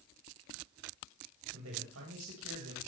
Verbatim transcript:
When they had finally secured them,